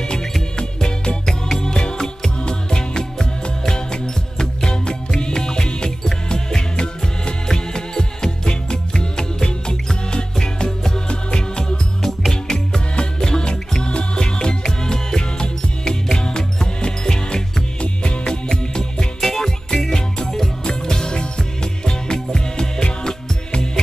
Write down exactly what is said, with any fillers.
(no speech)